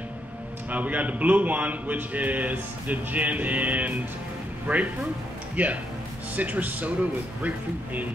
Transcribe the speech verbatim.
Uh, we got the blue one, which is the gin and grapefruit. Yeah, citrus soda with grapefruit and